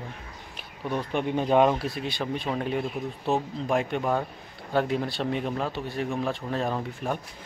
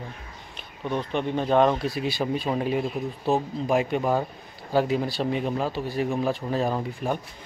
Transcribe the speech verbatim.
तो दोस्तों अभी मैं जा रहा हूँ किसी की शम्मी छोड़ने के लिए। देखो दोस्तों बाइक पे बाहर रख दी मैंने शम्मी गमला, तो किसी का गमला छोड़ने जा रहा हूँ अभी फ़िलहाल।